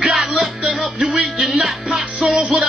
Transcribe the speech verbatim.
God left to help you eat, you're not pop songs with